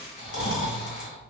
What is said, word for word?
(no speech)